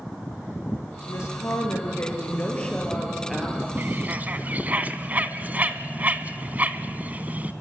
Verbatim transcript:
Miss Holly never gave me no shout-outs after.